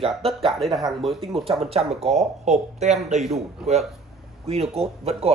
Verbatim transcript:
cả. Tất cả đây là hàng mới tinh một trăm phần trăm mà có hộp tem đầy đủ, quy rờ code vẫn còn.